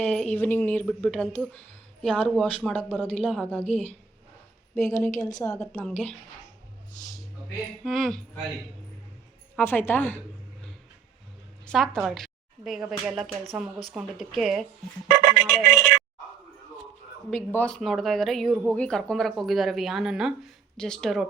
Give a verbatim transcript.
Evening ನೀರು ಬಿಟ್ಬಿಟ್ರಂತೂ ಯಾರೂ wash ಮಾಡೋಕ್ಕೆ ಬರೋದಿಲ್ಲ, ಹಾಗಾಗಿ ಬೇಗನೆ ಕೆಲಸ ಆಗತ್ತೆ ನಮಗೆ. ಹ್ಞೂ ಆಫ್ ಆಯಿತಾ? ಸಾಕು ತಗೊಳ್ರಿ. ಬೇಗ ಬೇಗ ಎಲ್ಲ ಕೆಲಸ ಮುಗಿಸ್ಕೊಂಡಿದ್ದಕ್ಕೆ ನಾಳೆ ಬಿಗ್ ಬಾಸ್ ನೋಡ್ತಾ ಇದ್ದಾರೆ. ಇವ್ರು ಹೋಗಿ ಕರ್ಕೊಂಬರಕ್ಕೆ ಹೋಗಿದ್ದಾರೆ ವಿಯಾನನ್ನು. ಜಸ್ಟ್ ರೊಟ್ಟಿ